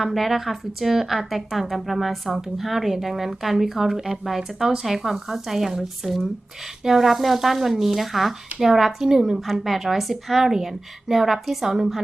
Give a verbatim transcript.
และราคาฟิวเจอร์อาจแตกต่างกันประมาณ สองถึงห้า เหรียญดังนั้นการวิเคราะห์หรือแอดไวซ์จะต้องใช้ความเข้าใจอย่างลึกซึ้งแนวรับแนวต้านวันนี้นะคะแนวรับที่หนึ่ง หนึ่งพันแปดร้อยสิบห้า เหรียญแนวรับที่สอง หนึ่งพัน